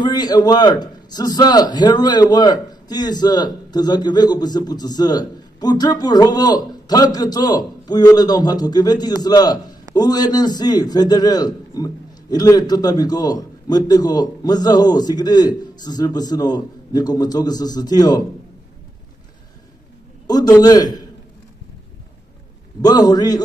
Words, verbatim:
Award 十三 Hero Award 第一次特别给外国不是不只是不知不说不他个做不有了当他托给外地个是了 O N N C Federal 伊勒托塔比个没得个没在乎是个的是是不是喏你个么做个是事体哦 udole bahuri